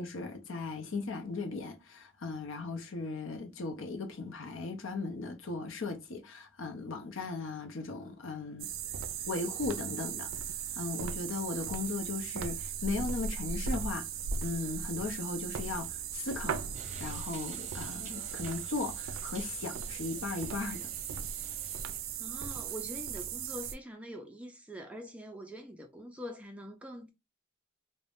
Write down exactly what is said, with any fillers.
是在新西兰这边，嗯，然后是就给一个品牌专门的做设计，嗯，网站啊这种，嗯，维护等等的，嗯，我觉得我的工作就是没有那么程式化，嗯，很多时候就是要思考，然后呃，可能做和想是一半儿一半儿的。哦，我觉得你的工作非常的有意思，而且我觉得你的工作才能更